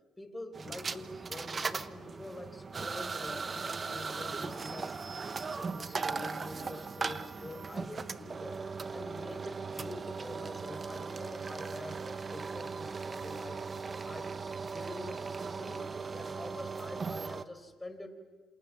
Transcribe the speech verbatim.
People like maybe when people people are like scrolling like and getting like anxious scrolling through their phones, or I don't know, I make it feel for myself. I don't know I am patient with these things. I didn't even think that how much time I have just spent it